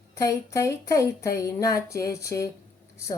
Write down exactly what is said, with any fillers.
થઈ થઈ થઈ થઈ નાચે છે.